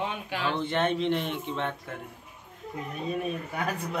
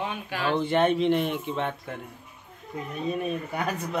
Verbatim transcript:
भौजाई भी नहीं है कि बात करें, कोई है नहीं है, कहाँ से